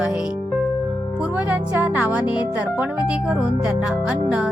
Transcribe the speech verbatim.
आहे. पूर्वजांच्या नावाने तर्पण विधी करून त्यांना अन्न